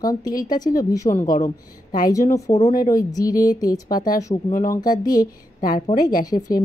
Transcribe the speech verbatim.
কারণ তেলটা ছিল ভীষণ গরম। তাই জন্য ফোড়নের ওই জিরে, তেজপাতা, শুকনো লঙ্কা দিয়ে তারপরে গ্যাসের ফ্লেম